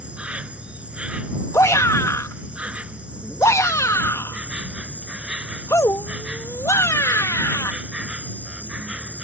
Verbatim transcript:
(no speech)